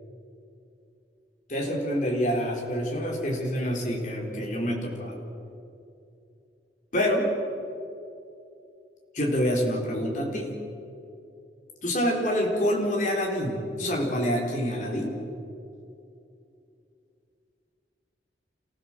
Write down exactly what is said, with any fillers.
Te sorprendería las personas que existen así que, que yo me he topado. Pero yo te voy a hacer una pregunta a ti. ¿Tú sabes cuál es el colmo de Aladín? ¿Tú sabes cuál es quién es Aladín?